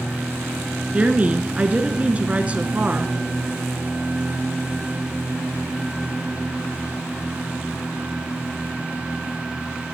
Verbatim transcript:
Dear me, I didn't mean to ride so far.